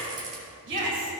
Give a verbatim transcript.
Yes!